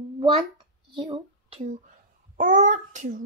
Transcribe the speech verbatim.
want you to or to